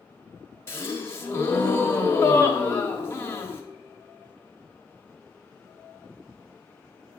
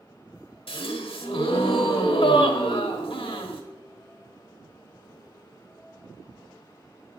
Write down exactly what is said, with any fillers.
(no speech)